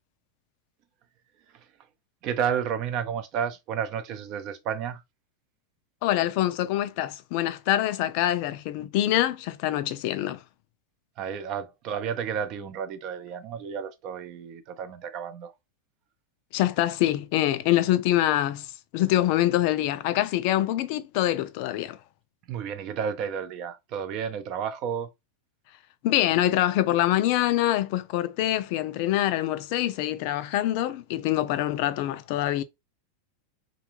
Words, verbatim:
¿Qué tal, Romina? ¿Cómo estás? Buenas noches desde España. Hola Alfonso, ¿cómo estás? Buenas tardes acá desde Argentina, ya está anocheciendo. Ahí- ah, todavía te queda a ti un ratito de día, ¿no? Yo ya lo estoy totalmente acabando. Ya está así, eh, en las últimas, los últimos momentos del día. Acá sí queda un poquitito de luz todavía. Muy bien, ¿y qué tal te ha ido el día? ¿Todo bien? ¿El trabajo? Bien, hoy trabajé por la mañana, después corté, fui a entrenar, almorcé y seguí trabajando y tengo para un rato más todavía.